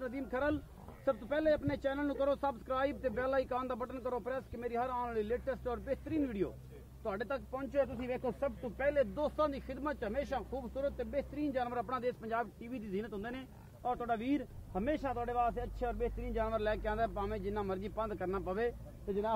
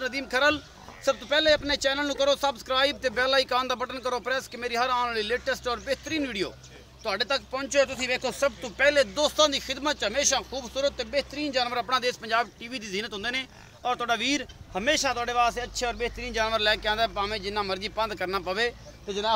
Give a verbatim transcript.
नदीम खरल सब तो पहले अपने चैनल ਨੂੰ करो सबसक्राइब ਤੇ ਬੈਲ ਆਈਕਨ ਦਾ ਬਟਨ ਕਰੋ ਪ੍ਰੈਸ ਕਿ ਮੇਰੀ ਹਰ ਆਉਣ ਵਾਲੀ ਲੇਟੈਸਟ ਔਰ ਬਿਹਤਰੀਨ ਵੀਡੀਓ ਤੁਹਾਡੇ ਤੱਕ ਪਹੁੰਚੇ। ਤੁਸੀਂ ਵੇਖੋ ਸਭ ਤੋਂ ਪਹਿਲੇ ਦੋਸਤਾਂ ਦੀ ਖਿਦਮਤ ਚ ਹਮੇਸ਼ਾ ਖੂਬਸੂਰਤ ਤੇ ਬਿਹਤਰੀਨ ਜਾਨਵਰ ਆਪਣਾ ਦੇਸ਼ ਪੰਜਾਬ ਟੀਵੀ ਦੀ ਜ਼ੀਨਤ ਹੁੰਦੇ ਨੇ और ਤੁਹਾਡਾ ਵੀਰ ਹਮੇਸ਼ਾ ਤੁਹਾਡੇ ਵਾਸਤੇ ਅੱਛੇ ਔਰ ਬਿਹਤਰੀਨ ਜਾਨਵਰ ਲੈ ਕੇ ਆਉਂਦਾ ਭਾਵੇਂ ਜਿੰਨਾ ਮਰਜ਼ੀ ਪੰਧ ਕਰਨਾ ਪਵੇ ਤੇ ਜਨਾਬ